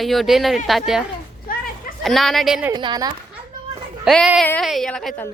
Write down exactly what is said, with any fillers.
अयो डेनर तात्या नाना डेनर नाना ए याला काय चाललं